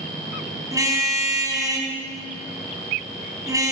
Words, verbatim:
(no speech)